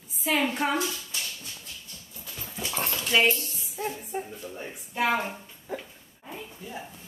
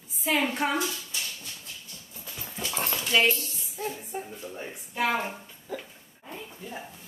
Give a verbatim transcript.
Same, come. Legs. Down. Right? Yeah.